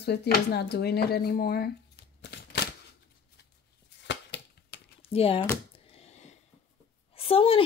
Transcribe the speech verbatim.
with you is not doing it anymore. Yeah. Someone